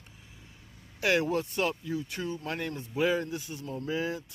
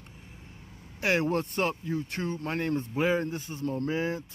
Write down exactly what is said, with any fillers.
Hey, what's up YouTube? My name is Blair and this is my man